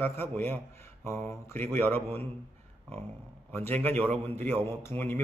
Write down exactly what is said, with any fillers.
생각하고요. 어, 그리고 여러분 어, 언젠간 여러분들이 어머 부모님이